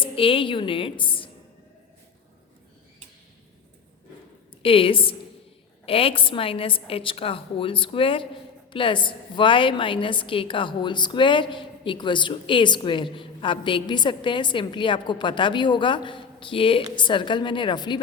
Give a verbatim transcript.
A units is x minus h का whole square plus y minus k का whole square equals to a square. आप देख भी सकते हैं, सिंपली आपको पता भी होगा कि ये सर्कल मैंने रफली